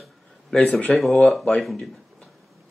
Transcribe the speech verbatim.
ليس بشيء وهو ضعيف جدا.